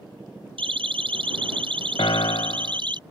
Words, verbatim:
(no speech)